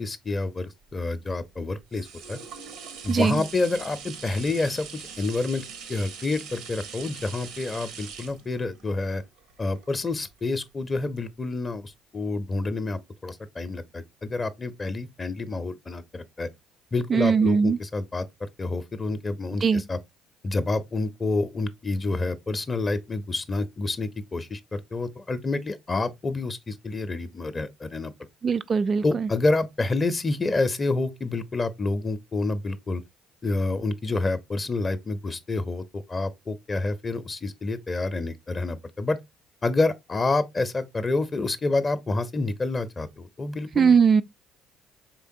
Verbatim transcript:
Office या work अ, जो आपका वर्क प्लेस होता है, जी। वहाँ पे अगर आपने पहले ही ऐसा कुछ एनवायरनमेंट क्रिएट करके रखा हो जहाँ पे आप बिल्कुल ना फिर जो है पर्सनल स्पेस को जो है बिल्कुल ना उसको ढूंढने में आपको थोड़ा सा टाइम लगता है। अगर आपने पहले ही फ्रेंडली माहौल बना के रखा है, बिल्कुल हुँ, आप हुँ, लोगों हुँ। के साथ बात करते हो, फिर उनके उनके जी, साथ जब आप उनको उनकी जो है पर्सनल लाइफ में घुसना घुसने की कोशिश करते हो, तो अल्टीमेटली आपको भी उस चीज़ के लिए रेडी रह, रहना पड़ता है। बिल्कुल, तो बिल्कुल। अगर आप पहले से ही ऐसे हो कि बिल्कुल आप लोगों को ना बिल्कुल अ, उनकी जो है पर्सनल लाइफ में घुसते हो, तो आपको क्या है फिर उस चीज़ के लिए तैयार रहने रहना पड़ता है। बट अगर आप ऐसा कर रहे हो फिर उसके बाद आप वहाँ से निकलना चाहते हो, तो बिल्कुल हुँ,